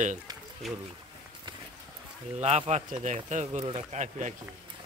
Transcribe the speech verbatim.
গরু লাফাচ্ছে, দেখতে গরুটা কাঁপিয়া কি